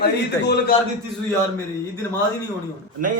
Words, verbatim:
ਈਦ ਗੋਲ ਕਰ ਦਿੱਤੀ ਸੀ ਯਾਰ ਮੇਰੀ ਈਦ ਨਮਾਜ਼ ਹੀ ਨਹੀਂ ਹੋਣੀ ਹੁਣ ਨਹੀਂ